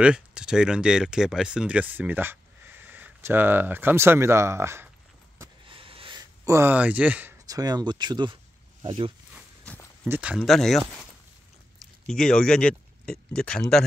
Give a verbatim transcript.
저희는 이제 이렇게 말씀드렸습니다. 자, 감사합니다. 와, 이제 청양고추도 아주 이제 단단해요. 이게 여기가 이제 이제 단단해.